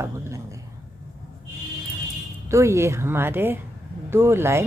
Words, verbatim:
भून लेंगे। तो ये हमारे दो लाइन